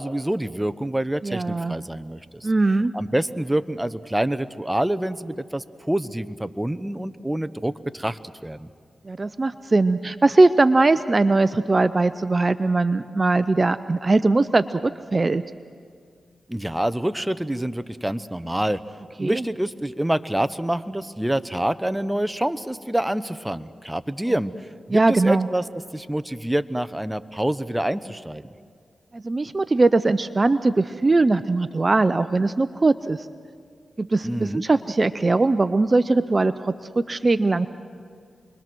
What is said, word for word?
Sowieso die Wirkung, weil du ja Ja. technikfrei sein möchtest. Mhm. Am besten wirken also kleine Rituale, wenn sie mit etwas Positivem verbunden und ohne Druck betrachtet werden. Ja, das macht Sinn. Was hilft am meisten, ein neues Ritual beizubehalten, wenn man mal wieder in alte Muster zurückfällt? Ja, also Rückschritte, die sind wirklich ganz normal. Okay. Wichtig ist, sich immer klarzumachen, dass jeder Tag eine neue Chance ist, wieder anzufangen. Carpe diem. Gibt Ja, es genau. etwas, das dich motiviert, nach einer Pause wieder einzusteigen? Also mich motiviert das entspannte Gefühl nach dem Ritual, auch wenn es nur kurz ist. Gibt es Mhm. wissenschaftliche Erklärungen, warum solche Rituale trotz Rückschlägen lang